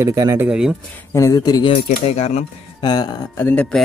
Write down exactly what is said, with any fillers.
എടുക്കാനായിട്ട് കഴിയും. ഞാനിത് തിരികെ വെക്കട്ടെ, കാരണം അതിൻ്റെ